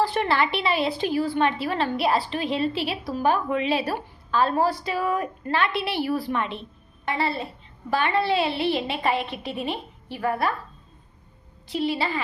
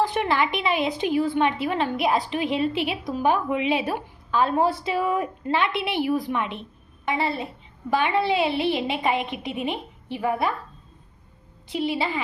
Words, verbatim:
ಅಷ್ಟು ನಾಟಿ ನಾವು ಎಷ್ಟು ಯೂಸ್ ಮಾಡ್ತೀವೋ ನಮಗೆ ಅಷ್ಟು ಹೆಲ್ತಿಗೆ ತುಂಬ ಒಳ್ಳೆಯದು. ಆಲ್ಮೋಸ್ಟ್ ನಾಟಿನೇ ಯೂಸ್ ಮಾಡಿ. ಬಾಣಲೆ ಬಾಣಲೆಯಲ್ಲಿ ಎಣ್ಣೆ ಕಾಯಕ್ಕಿಟ್ಟಿದ್ದೀನಿ. ಇವಾಗ ಚಿಲ್ಲಿನ